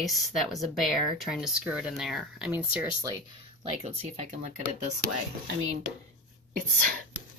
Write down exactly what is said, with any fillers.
That was a bear trying to screw it in there. I mean, seriously. Like, let's see if I can look at it this way. I mean, it's